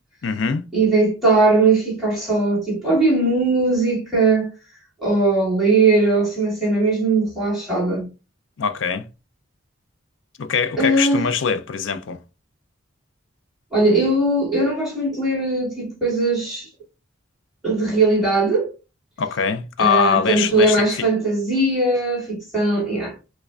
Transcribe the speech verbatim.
Uhum. e deitar-me e ficar só, tipo, a ouvir música, ou ler, ou assim uma cena mesmo relaxada. Ok. O que é, o que é que Ah, costumas ler, por exemplo? olha, eu, eu não gosto muito de ler, tipo, coisas de realidade, Ok. Ah, ah, lês, portanto, é lês tipo. mais fi- fantasia, ficção, yeah.